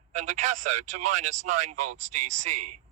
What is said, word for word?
and the cathode to minus nine volts D C.